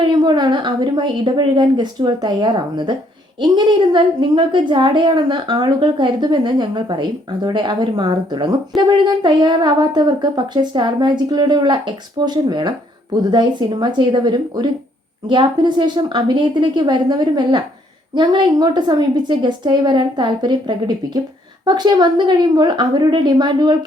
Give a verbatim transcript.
കഴിയുമ്പോഴാണ് അവരുമായി ഇടപഴകാൻ ഗസ്റ്റുകൾ തയ്യാറാവുന്നത്. ഇങ്ങനെ ഇരുന്നാൽ നിങ്ങൾക്ക് ജാടയാണെന്ന് ആളുകൾ കരുതുമെന്ന് ഞങ്ങൾ പറയും. അതോടെ അവർ മാറി തുടങ്ങും. ഇടപഴകാൻ തയ്യാറാവാത്തവർക്ക് പക്ഷേ സ്റ്റാർ മാജിക്കിലൂടെയുള്ള എക്സ്പോഷർ വേണം. പുതുതായി സിനിമ ചെയ്തവരും ഒരു ഗ്യാപ്പിനു ശേഷം അഭിനയത്തിലേക്ക് വരുന്നവരുമെല്ലാം ഞങ്ങളെ ഇങ്ങോട്ട് സമീപിച്ച് ഗസ്റ്റായി വരാൻ താല്പര്യം പ്രകടിപ്പിക്കും. പക്ഷേ വന്നു കഴിയുമ്പോൾ അവരുടെ ഡിമാൻഡുകൾ